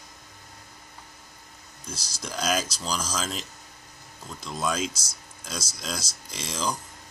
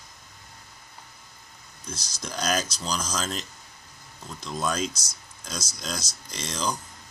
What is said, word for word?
This is the Axe one hundred with the lights, S S L.